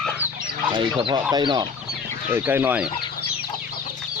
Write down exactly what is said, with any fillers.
ไก่เฉพาะไก่นอกเอ้ยไก่น้อย